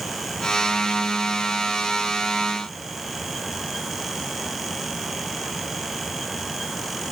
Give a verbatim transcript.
(no speech)